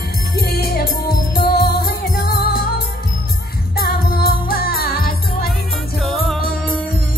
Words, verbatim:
พี่ผูกโบให้น้องตามองว่าสวยต้องชม